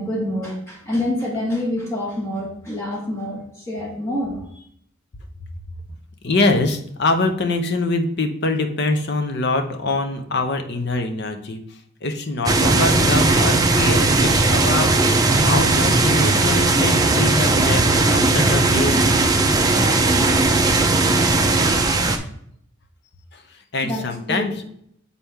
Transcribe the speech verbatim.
good mood, and then suddenly we talk more, laugh more, share more. Yes, our connection with people depends on lot on our inner energy. It's not about love or hate, it's about how much emotion can accept them suddenly. And That's sometimes true.